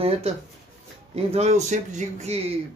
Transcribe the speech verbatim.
Então eu sempre digo que